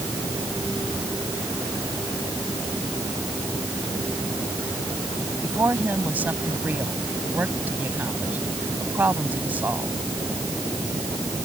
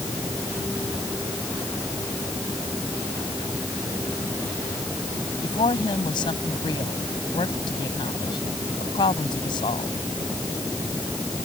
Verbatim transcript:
Before him was something real, work to be accomplished, a problem to be solved.